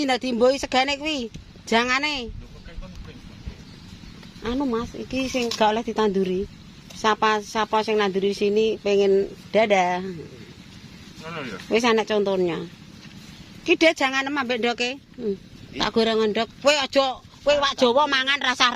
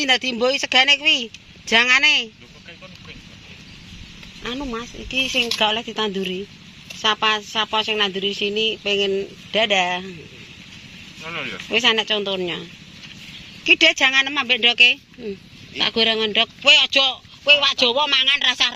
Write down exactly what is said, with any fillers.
Dadi mbok segane kuwi. Jangane. Anu Mas, iki sing gak oleh ditanduri. Sapa sapa sing nanduri sini pengen dadah. Ngono ya. Wis ana contohnya. Ki dhek jangan ambek ndoke. Hmm. Tak goreng ndok. Kowe aja kowe wak Jawa mangan rasa